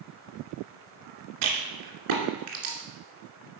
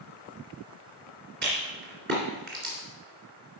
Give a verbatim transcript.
(no speech)